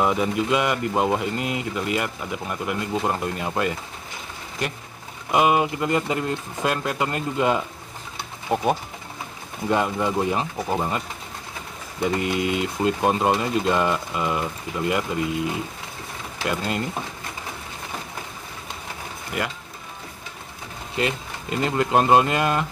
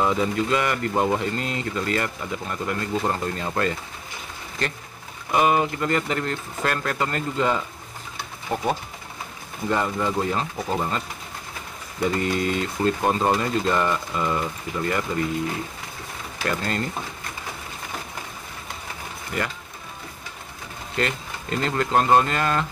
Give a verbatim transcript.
Uh, dan juga di bawah ini kita lihat ada pengaturan, ini gue kurang tahu ini apa ya. Oke, okay. uh, kita lihat dari fan patternnya juga kokoh, nggak nggak goyang, kokoh banget. Dari fluid controlnya juga uh, kita lihat dari pairnya ini, ya. Oke, okay. Ini fluid controlnya